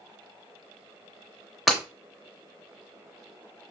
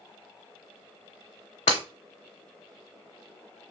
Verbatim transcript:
(no speech)